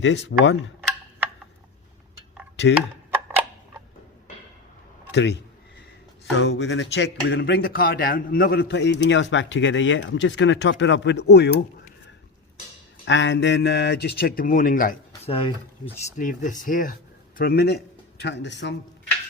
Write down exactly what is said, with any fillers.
this one, two, three. So we're going to check, we're going to bring the car down. I'm not going to put anything else back together yet. I'm just going to top it up with oil and then uh, just check the warning light. So we just leave this here for a minute, tighten the sump,